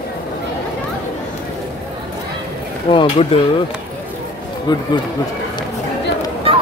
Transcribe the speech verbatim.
Oh, good. Good, good, good.